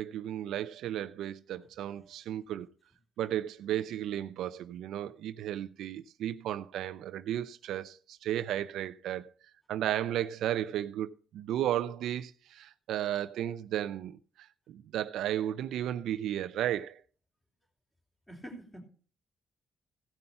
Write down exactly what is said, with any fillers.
giving lifestyle advice that sounds simple, but it's basically impossible. You know, eat healthy, sleep on time, reduce stress, stay hydrated. And I am like, sir, if I could do all these uh, things, then that I wouldn't even be here, right?